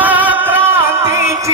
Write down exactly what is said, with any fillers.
क्रांतीची